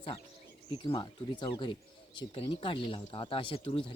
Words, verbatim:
चा पीक विमा तुरीचा वगैरे शेतकऱ्यांनी काढलेला होता. आता अशा तुरी झाली